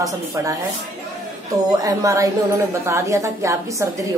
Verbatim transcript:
अभी पड़ा है, तो एमआरआई में उन्होंने बता दिया था कि आपकी सर्जरी